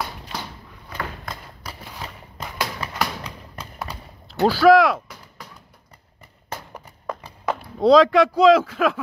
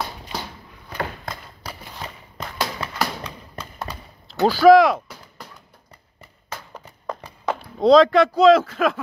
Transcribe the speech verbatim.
Ушел! Ой, какой он кровавый!